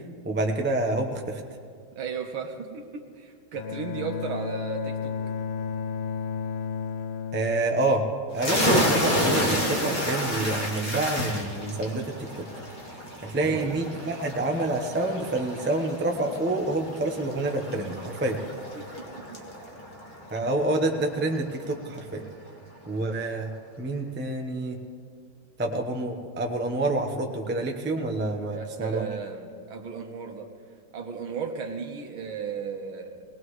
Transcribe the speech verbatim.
وبعد كده هوب اختفت. ايوه فاهم. كانت ترندي اكتر على تيك توك. اه آه، انا برضه بتطلع ترند يعني منبعة من من ساوندات التيك توك. هتلاقي مية واحد عمل على الساوند، فالساوند اترفع فوق وهوب خلاص الاغنيه بقت ترند حرفيا. هو هو ده ده ترند التيك توك حرفيا. ومين تاني؟ طب ابو نو- ابو الانوار وعفروتو وكده، ليك فيهم ولا ما يا تسمع لهمش؟ سلام، ابو الانوار ده، ابو الانوار كان ليه آه،